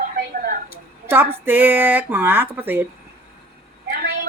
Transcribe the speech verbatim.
chopstick, mga kapatid.